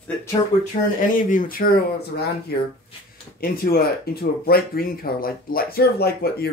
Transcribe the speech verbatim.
that turn, would turn any of the materials around here into a into a bright green color, like like sort of like what you're